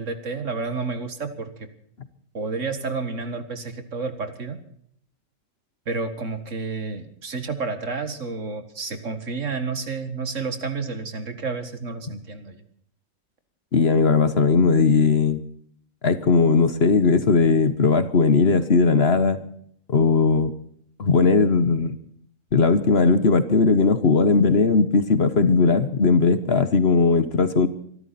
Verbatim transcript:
D T, la verdad no me gusta porque podría estar dominando al P S G todo el partido, pero como que se echa para atrás o se confía, no sé, no sé, los cambios de Luis Enrique a veces no los entiendo yo. Y a mí me pasa lo mismo, de que hay como, no sé, eso de probar juveniles así de la nada, o, o poner la última, el último partido creo que no jugó Dembélé, en principal fue titular, Dembélé estaba así como entró al segundo